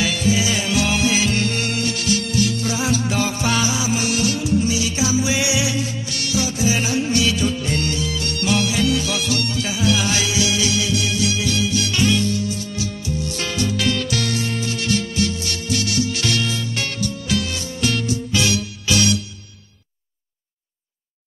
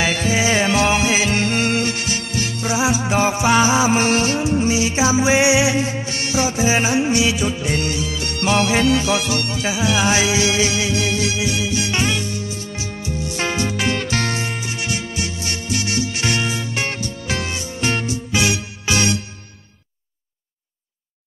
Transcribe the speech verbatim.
แค่มองเห็นรักดอกฟ้าเหมือนมีกำเวรเพราะเธอนั้นมีจุดเด่นมองเห็นก็สุขใจ